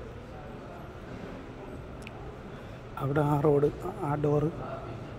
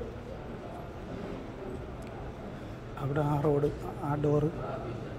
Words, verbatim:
അവിടെ ആ റോഡ് ആ ഡോറ്